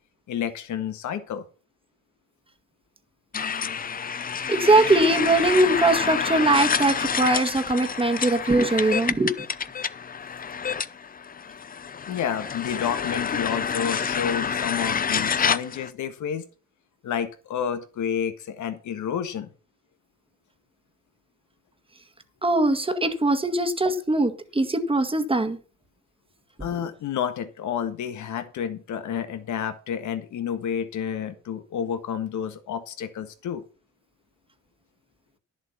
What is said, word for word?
election cycle. Exactly, building infrastructure like that requires a commitment to the future, you know. Yeah, the documentary also showed some of the challenges they faced, like earthquakes and erosion. Oh, so it wasn't just a smooth, easy process then. Uh, not at all. They had to ad- uh, adapt and innovate uh, to overcome those obstacles too.